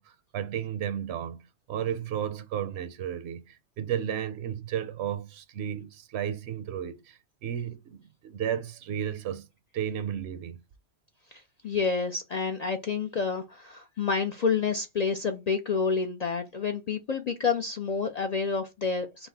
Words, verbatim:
cutting them down, or if roads curve naturally, with the land instead of sli- slicing through it. I- That's real sustainable living. Yes, and I think uh, mindfulness plays a big role in that. When people becomes more aware of their